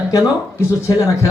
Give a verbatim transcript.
কেন কিছু ছেলেরা